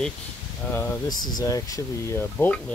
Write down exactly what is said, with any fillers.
Uh, this is actually a boat lift.